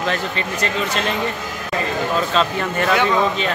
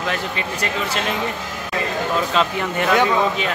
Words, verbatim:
भाई जो फिर नीचे की ओर चलेंगे और काफ़ी अंधेरा भी हो गया